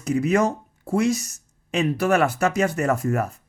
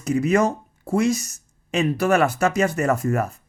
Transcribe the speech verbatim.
escribió quiz en todas las tapias de la ciudad.